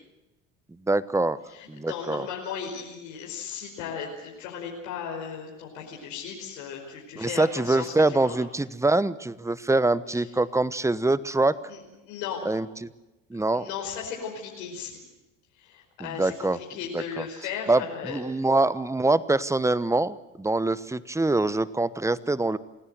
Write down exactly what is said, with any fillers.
D'accord, Non, d'accord. normalement, i i si tu as tu tu ramènes pas, heu, ton paquet de chips, heu, tu tu Mais fais ça, tu veux attention le ce que faire tu dans une prends. petite vanne? Tu veux faire un petit, co- comme chez eux, truck? N Non, Une petite. Non? non, ça c'est compliqué ici. Heu, c'est D'accord, compliqué de le d'accord. faire, Bah, heu moi, moi, personnellement, dans le futur, je compte rester dans le